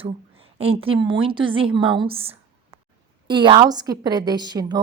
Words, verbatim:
entre muitos irmãos, e aos que predestinou,